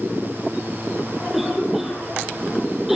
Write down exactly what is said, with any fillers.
(no speech)